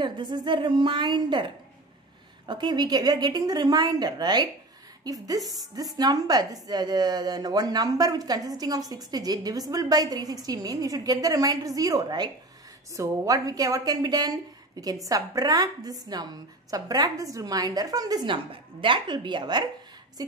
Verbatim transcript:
This is the reminder. Okay, we get we are getting the reminder, right? If this this number, this uh, the, the one number which consisting of six digit divisible by three hundred sixty means you should get the remainder zero, right? So what we can what can be done? We can subtract this num subtract this remainder from this number. That will be our